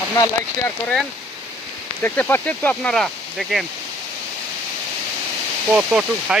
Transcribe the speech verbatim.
আপনারা like share করেন। দেখতে পাচ্ছেন তো আপনারা, দেখেন কতটুকু হাই